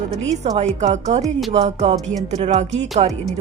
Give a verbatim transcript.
ಸಹಾಯಕ ಕಾರ್ಯನಿರ್ವಾಹಕ ಅಭಿಯಂತರರಾಗಿ ಕಾರ್ಯನಿರ್ವಹಿಸಿದ್ದಾರೆ.